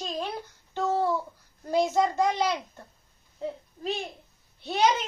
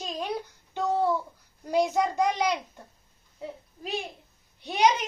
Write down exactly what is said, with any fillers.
machine to measure the length. We here